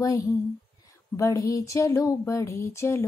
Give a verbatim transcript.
वहीं बढ़े चलो बढ़े चलो।